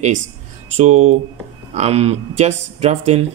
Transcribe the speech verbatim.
is. So I'm just drafting